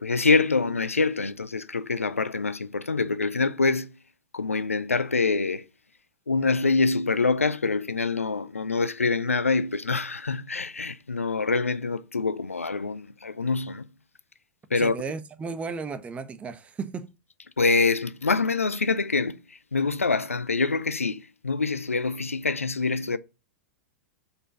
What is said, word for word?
pues es cierto o no es cierto. Entonces creo que es la parte más importante, porque al final puedes como inventarte unas leyes súper locas, pero al final no, no, no describen nada y pues no, no realmente no tuvo como algún, algún uso, ¿no? Pero, sí, debe estar muy bueno en matemática. Pues más o menos, fíjate que me gusta bastante. Yo creo que si no hubiese estudiado física, chance hubiera estudiado